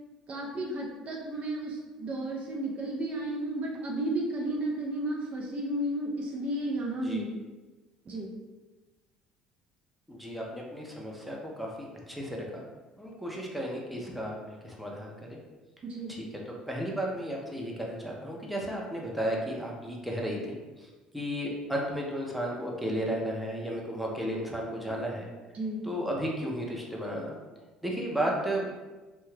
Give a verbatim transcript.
काफ़ी हद तक मैं उस दौर से निकल भी आई हूँ, बट अभी भी कहीं न कहीं वहाँ फँसी हुई हूँ, इसलिए यहाँ भी जी। हूँ। जी। जी, आपने अपनी समस्या को काफ़ी अच्छे से रखा। हम कोशिश करेंगे कि इसका मिलके समाधान करें। जी। ठीक है, तो पहली बात मैं ये आपसे यही कहना चाहता हूँ कि जैसा आपने बताया कि आप ये कह रही थीं कि अंत में तो इंसान को अकेले रहना है या मेरे को वहाँ अकेले इंसान को जाना है, जी। तो अभी क्यों ही रिश्ते बनाना? देखिए बात